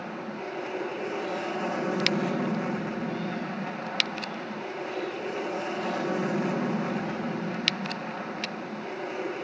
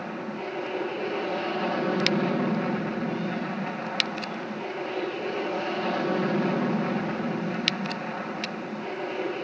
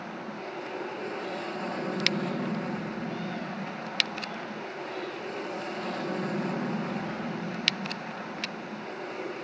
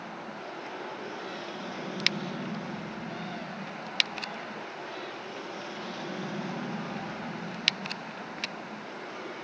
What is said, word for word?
(no speech)